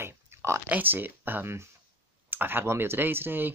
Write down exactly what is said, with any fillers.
I ate it. Um, I've had one meal today today.